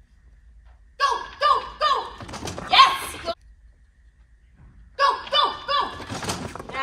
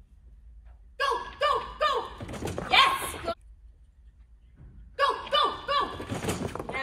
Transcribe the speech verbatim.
Go, go, go! Yes!